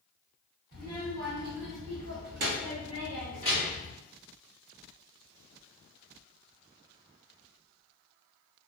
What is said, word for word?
No one, because we got no laid eggs.